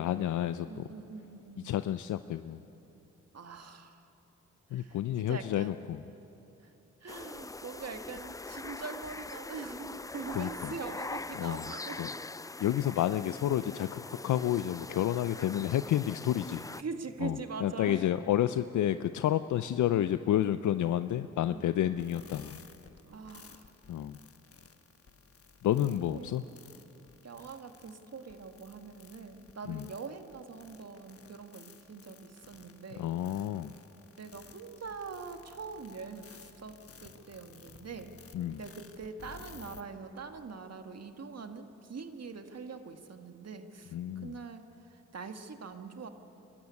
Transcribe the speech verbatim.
가냐 해서 또 이 차전 시작되고. 아... 아니 본인이 헤어지자 해놓고 뭔가 약간 진절머리가 나는 어, 여기서 만약에 서로 이제 잘 극복하고 이제 뭐 결혼하게 되면 해피엔딩 스토리지. 그치 그치 어, 맞아. 딱 이제 어렸을 때 그 철없던 시절을 이제 보여준 그런 영화인데 나는 배드엔딩이었다. 아... 어. 너는 뭐 없어? 영화 같은 스토리라고 하면은 나는 음. 여행 가서 한번 그런 걸 느낀 적이 있었는데 어. 내가 혼자 처음 여행을 갔었을 때였는데 음. 내가 그때 다른 나라에서 다른 나라로 이동하는 비행기를 타려고 있었는데 음. 그날 날씨가 안 좋았